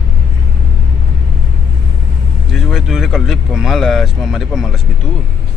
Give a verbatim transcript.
Jadi gue tuh kalau di pemalas, mama di pemalas gitu.